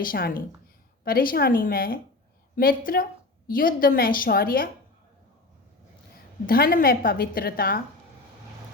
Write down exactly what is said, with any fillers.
परेशानी, परेशानी में मित्र, युद्ध में शौर्य, धन में पवित्रता,